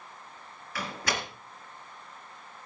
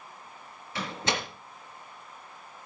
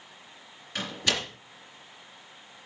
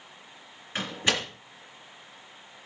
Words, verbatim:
(no speech)